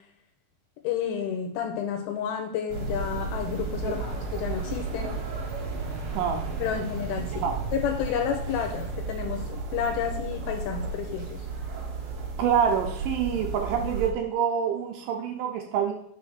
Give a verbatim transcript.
eh, tan tenaz como antes, ya hay grupos armados que ya no existen, ah. pero en general sí. Ah. Te faltó ir a las playas, que tenemos playas y paisajes preciosos. Claro, sí, por ejemplo, yo tengo un sobrino que está